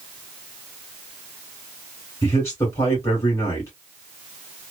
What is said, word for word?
He hits the pipe every night.